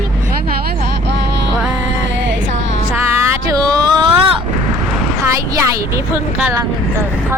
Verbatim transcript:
ไหว้พระไหว้พระไหว้สาธุพระใหญ่ที่เพิ่งกำลังจะเข้า